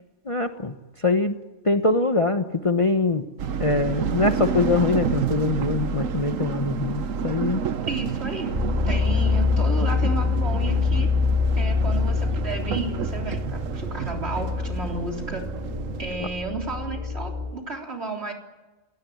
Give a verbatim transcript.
É, pô, isso aí tem em todo lugar. Aqui também é, não é só coisa ruim, né? Tem coisa boa, mas também tem nada ruim. Isso aí. Isso aí. Tem, todo lugar tem um lado bom. E aqui, é, quando você puder vir, você vem, tá? Curtir o carnaval, curtir uma música. É, eu não falo nem só do carnaval, mas